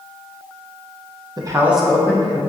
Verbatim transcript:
The palace opened and